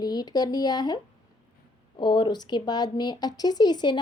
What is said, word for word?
complete कर लिया है और उसके बाद में अच्छे से इसे ना